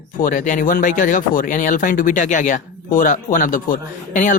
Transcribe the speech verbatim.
four है, यानी one by क्या हो जाएगा फोर, यानी अल्फा इंटू बीटा क्या आ गया four, one of the four, यानी